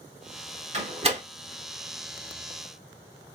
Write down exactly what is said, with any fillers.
(no speech)